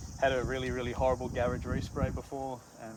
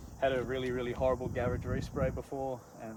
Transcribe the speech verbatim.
Had a really, really horrible garage respray before, and